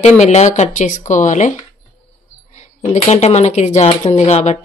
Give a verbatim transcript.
అయితే మెల్లగా కట్ చేసుకోవాలి, ఎందుకంటే మనకి ఇది జారుతుంది కాబట్టి.